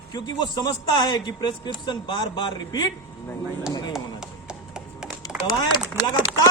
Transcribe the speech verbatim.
क्योंकि वो समझता है कि प्रेस्क्रिप्शन बार बार रिपीट नहीं, नहीं होना चाहिए। दवाएं लगातार